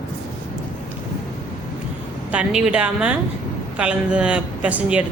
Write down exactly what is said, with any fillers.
தண்ணி விடாமல் கலந்து பிசைஞ்சு எடுத்து